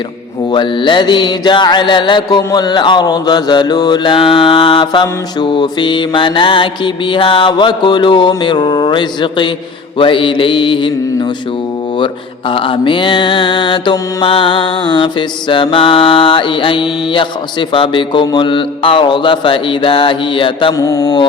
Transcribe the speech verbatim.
هو الذي جعل لكم الأرض ذلولا فامشوا في مناكبها وكلوا من رزقه وإليه النشور أأمنتم من في السماء أن يخسف بكم الأرض فإذا هي تمور